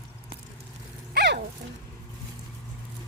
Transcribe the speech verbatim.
Ow.